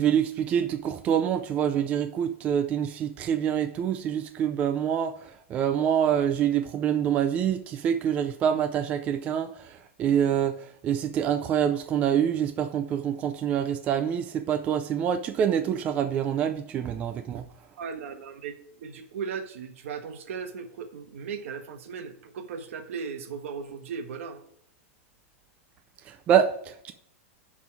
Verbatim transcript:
Je vais lui expliquer de courtoisement, tu vois. Je vais dire, écoute, euh, t'es une fille très bien et tout. C'est juste que ben moi, euh, moi euh, j'ai eu des problèmes dans ma vie qui fait que j'arrive pas à m'attacher à quelqu'un. Et, euh, et c'était incroyable ce qu'on a eu. J'espère qu'on peut qu'on continue à rester amis. C'est pas toi, c'est moi. Tu connais tout le charabia. On est habitué maintenant avec moi. Oh là là, mais, mais du coup, là, tu, tu vas attendre jusqu'à la semaine pro... Mec, à la fin de semaine, pourquoi pas juste l'appeler et se revoir aujourd'hui et voilà. Bah,